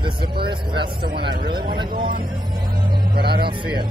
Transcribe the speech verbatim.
the zipper is, because that's the one I really want to go on, but I don't see it.